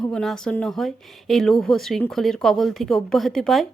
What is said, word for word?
ভুবন আসন্ন হয়, এই লৌহ শৃঙ্খলের কবল থেকে অব্যাহতি পায়।